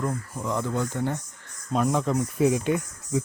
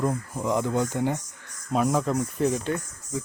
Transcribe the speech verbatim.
അതുപോലെ തന്നെ മണ്ണൊക്കെ മിക്സ് ചെയ്തിട്ട്